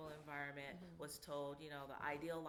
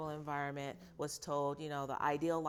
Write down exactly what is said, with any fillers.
environment was told, you know, the ideal